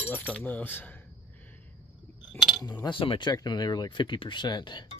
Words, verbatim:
left on those. Last time I checked them, they were like fifty percent.